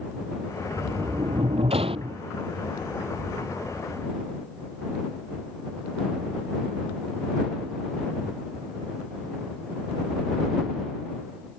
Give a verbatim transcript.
(no speech)